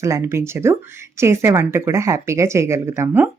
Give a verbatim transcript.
అస్సలు అనిపించదు. చేసే వంట కూడా హ్యాపీగా చేయగలుగుతాము.